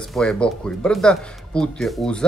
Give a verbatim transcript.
spoje boku i brda. Put je uzak.